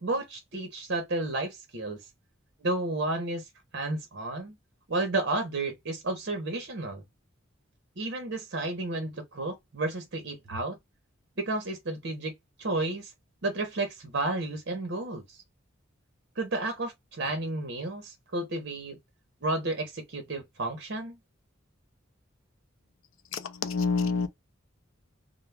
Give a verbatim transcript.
Both teach subtle life skills, though one is hands on, while the other is observational. Even deciding when to cook versus to eat out becomes a strategic choice that reflects values and goals. Could the act of planning meals cultivate broader executive function?